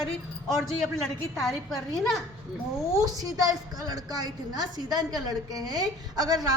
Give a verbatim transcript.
और जो ये अपनी लड़की तारीफ कर रही है ना, वो सीधा इसका लड़का इतना सीधा इनके लड़के हैं। अगर